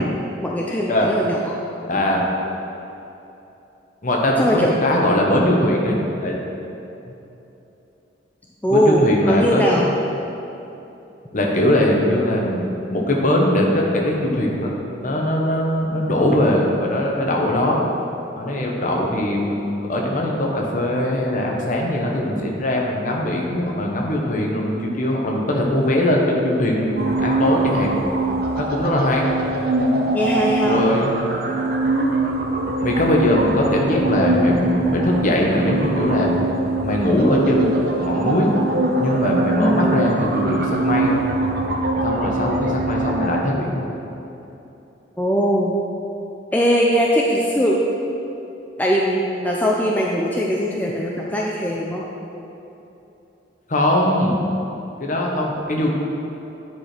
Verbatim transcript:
Mọi người thuê một cái lều nhỏ. À, ngoài ta có một cái gọi là bến nước Nguyệt đấy. Bến nước Nguyệt là như nào? Là kiểu là, là một cái bến để tất cả các du thuyền nó, nó, nó đổ về và nó, nó đậu ở đó. Nếu em đậu thì ở trong đó có cà phê hay là ăn sáng thì nó thì mình sẽ ra mình ngắm biển hoặc là ngắm du thuyền rồi chiều chiều hoặc là mình có thể mua vé lên trên du thuyền ăn tối chẳng hạn. Nó cũng rất là hay. Nghe hay không? Rồi vì có bây giờ mình có cảm giác là mình, mình thức dậy thì mình kiểu là mày ngủ ở trên ngọn núi nhưng mà mày mở mắt ra thì mình được sương mây xong rồi xong cái sương mây xong rồi lại thấy biển. Ồ, ê nghe thích cái sự tại vì là sau khi mày ngủ trên cái du thuyền này nó cảm giác như thế đúng không? Không, cái đó không, cái du